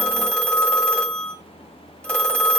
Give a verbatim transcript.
(no speech)